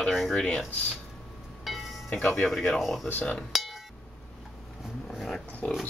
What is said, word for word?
Other ingredients. I think I'll be able to get all of this in. We're gonna close